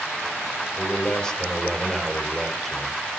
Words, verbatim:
With less than eleven hours left to me.